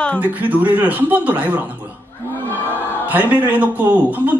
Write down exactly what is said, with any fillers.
근데 그 노래를 한 번도 라이브를 안 한 거야. 발매를 해놓고 한 번도